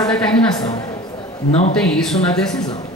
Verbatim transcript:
determinação. Não tem isso na decisão.